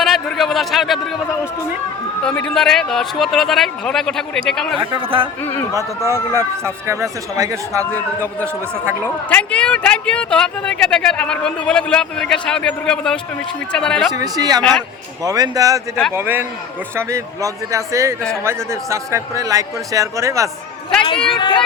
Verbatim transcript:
দুর্গা পূজা শারদীয় দুর্গা পূজা অষ্টমী তো মিঠুন দারে শুভেচ্ছা জানাই, ভালো থাকো ঠাকুর, এটাই কামনা। একটা কথা, তোমার যতগুলো সাবস্ক্রাইবার আছে সবাইকে শারদীয় দুর্গা পূজার শুভেচ্ছা থাকলো। Thank you thank you. তো আপনাদেরকে দেখেন আমার বন্ধু বলে দিল আপনাদেরকে শারদীয় দুর্গা পূজা অষ্টমী শুভেচ্ছা জানাইলো। বেশি বেশি আমার ববেন দা যেটা ববেন গোস্বামী ব্লগ যেটা আছে এটা সবাই যাতে সাবস্ক্রাইব করে, লাইক করে, শেয়ার করে, বাস। Thank you.